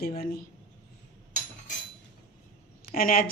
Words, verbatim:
દેવાની. અને આ